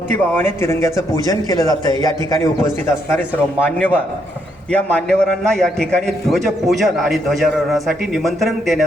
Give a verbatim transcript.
भक्तिभावाने तिरंग्याचं पूजन केलं जातंय। या ठिकाणी उपस्थित असणारे सर्व मान्यवर, या मान्यवरांना या ठिकाणी ध्वजपूजन आणि ध्वजारोहणासाठी निमंत्रण देण्यात